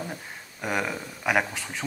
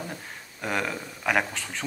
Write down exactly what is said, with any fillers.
euh, à la construction